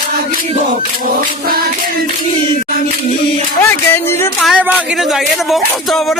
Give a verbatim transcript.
গেঞ্জিতে পায়ে বা কিনে যায়, এটা বহু কষ্ট হবে না।